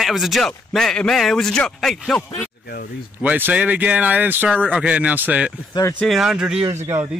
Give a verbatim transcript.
It was a joke. Man, man, it was a joke. Hey, no. Wait, say it again. I didn't start. Okay, now say it. thirteen hundred years ago. These